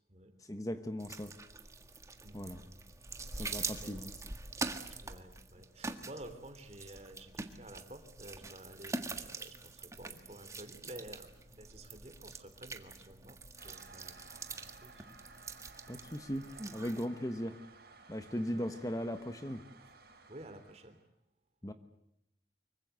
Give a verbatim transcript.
C'est exactement ça. Voilà. Ça ne va pas plus vite. Ouais, ouais. Moi, dans le fond, j'ai euh, quelqu'un à la porte. Euh, je m'en allais, euh, je pense, répondre pour un colis. Mais, euh, mais ce serait bien qu'on se reprenne éventuellement. Pas de souci. Avec grand plaisir. Bah, je te dis dans ce cas-là à la prochaine. Oui, à la prochaine. Bah.